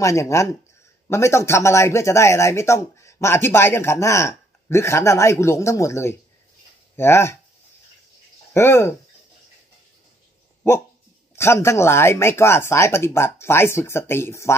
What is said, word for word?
มาอย่างนั้นมันไม่ต้องทำอะไรเพื่อจะได้อะไรไม่ต้องมาอธิบายเรื่องขันธ์ห้าหรือขันธ์อะไรกูหลงทั้งหมดเลยเหรอเออพวกท่านทั้งหลายไม่กล้าสายปฏิบัติฝ่ายฝึกสติ